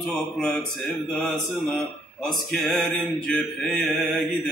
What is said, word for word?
Toprak sevdasına askerim cepheye gider.